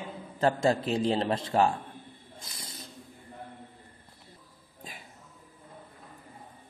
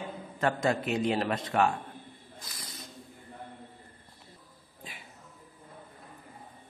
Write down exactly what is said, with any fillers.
तब तक के लिए नमस्कार।